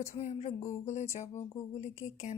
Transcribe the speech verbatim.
প্রথমে আমরা গুগলে যাব। গুগলে গিয়ে কেন